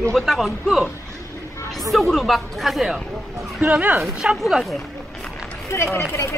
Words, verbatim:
요거 딱 얹고 속으로 막 가세요. 그러면 샴푸가 돼. 그래 그래 그래 그래.